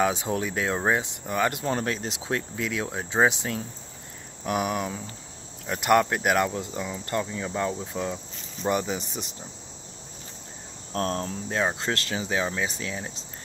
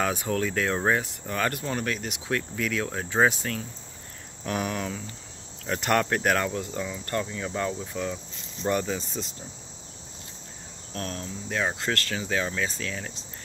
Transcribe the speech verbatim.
God's holy day of rest. Uh, I just want to make this quick video addressing um, a topic that I was um, talking about with a brother and sister. Um, they are Christians, they are Messianics.